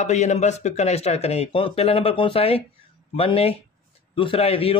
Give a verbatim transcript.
आप ये numbers pick करना स्टार्ट करेंगे। कौन पहला नंबर कौन सा है, वन है, दूसरा है जीरो